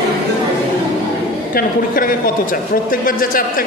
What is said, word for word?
কেন পরীক্ষার আগে কত চাপ? প্রত্যেকবার যে চাপ থাকে